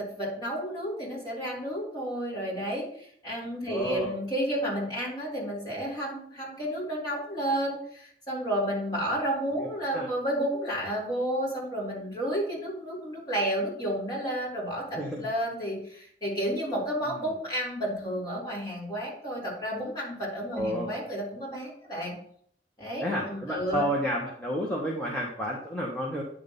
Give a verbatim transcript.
Vịt vịt nấu nước thì nó sẽ ra nước thôi, rồi đấy, ăn thì, Ờ. ừm, khi khi mà mình ăn á thì mình sẽ hâm hâm cái nước nó nóng lên, xong rồi mình bỏ rau muống Dữ lên ha. vô với bún lại vô, xong rồi mình rưới cái nước nước nước lèo, nước dùng đó lên rồi bỏ thịt lên thì thì, kiểu như, một cái món Ừm. bún ăn bình thường ở ngoài hàng quán thôi, thật ra bún măng vịt ở ngoài hàng Ồ. quán người ta cũng có bán á bạn. Thế Đấy, hả? ừm, Thế bạn ừ. so nhà bạn nấu so với ngoài hàng quán chỗ nào ngon hơn?